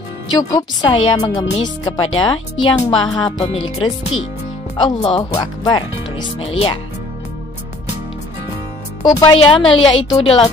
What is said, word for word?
Cukup saya mengemis kepada Yang Maha Pemilik Rezeki. Allahu Akbar, tulis Melia. Upaya Melia itu dilakukan